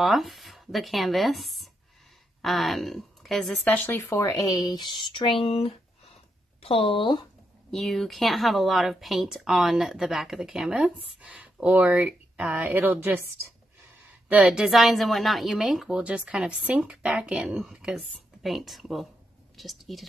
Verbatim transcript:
off the canvas, um, because especially for a string pull, you can't have a lot of paint on the back of the canvas, or uh, it'll just, the designs and whatnot you make will just kind of sink back in because the paint will just eat it